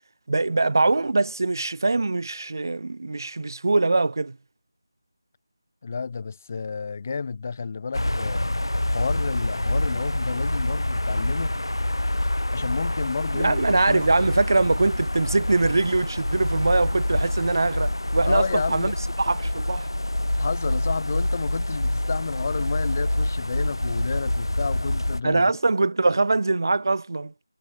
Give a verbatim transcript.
ب- ب- بعوم بس مش فاهم، مش مش بسهولة بقى وكده. لا ده بس آه، جامد ده، خلي بالك آه، حوار ال- حوار العوم ده لازم برضو تتعلمه، عشان ممكن برضو يا ايه عم انا يخش عارف يا عم، فاكر لما كنت بتمسكني من رجلي وتشدني في المايه وكنت بحس ان انا هغرق، واحنا اه اصلا يا في حمام عم. السباحه مش في البحر. حصل يا صاحبي، وانت ما كنتش بتستحمل حوار المايه اللي هي تخش في عينك ودانك وبتاع، وكنت ب... انا ب- اصلا كنت بخاف انزل معاك اصلا.